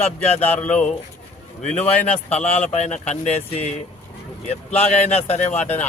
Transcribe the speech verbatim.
కబ్జాదారులు విలువైన స్థలాలపైన కన్నేసి ఎట్లాగైనా సరే వాటిని